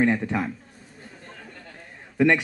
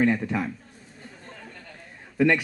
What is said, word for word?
at the time. The next